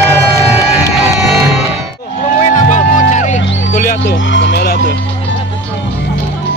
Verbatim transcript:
Tuh lihat tuh, kamera tuh.